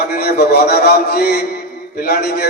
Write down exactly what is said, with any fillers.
माननीय भगवान राम जी पिलानी के